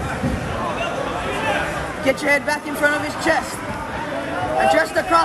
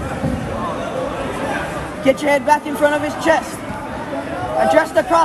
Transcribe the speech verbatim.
Get your head back in front of his chest. And just across.